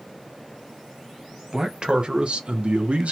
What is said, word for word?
Black Tartarus and the Elysian